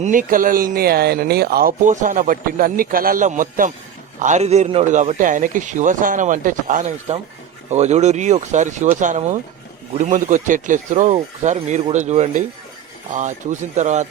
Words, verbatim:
అన్ని కళల్ని ఆయనని ఆపోసాన పట్టిండు, అన్ని కళల్లో మొత్తం ఆరిదేరినోడు కాబట్టి ఆయనకి శివసానం అంటే చాలా ఇష్టం. ఒక చూడురి ఒకసారి శివసానము గుడి ముందుకు వచ్చి ఎట్లేస్తారో ఒకసారి మీరు కూడా చూడండి. చూసిన తర్వాత